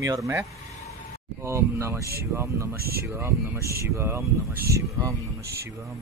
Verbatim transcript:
और मैं ओम नमः शिवाय नमः शिवाय नमः शिवाय नमः शिवाय नमः शिवाय।